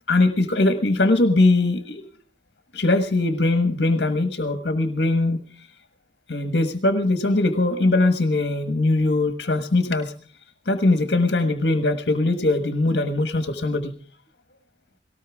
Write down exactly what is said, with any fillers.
and it, it, it can also be, should I say, brain brain damage, or probably brain. Uh, there's probably there's something they call imbalance in uh, neurotransmitters. That thing is a chemical in the brain that regulates uh, the mood and emotions of somebody.